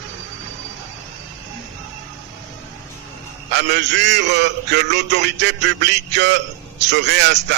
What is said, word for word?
À mesure que l'autorité publique se réinstalle.